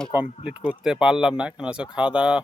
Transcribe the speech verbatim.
complete করতে পারলাম না, কারণ আজকে খাওয়া দাওয়া